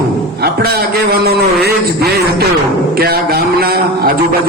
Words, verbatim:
આપણા આગેવાનોનો એ જ ધ્યેય હતો કે આ ગામના આજુબાજુ